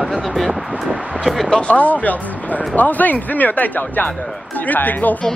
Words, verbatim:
在这边就可以到十四辆自拍了。哦，所以你是没有带脚架的，因为顶漏风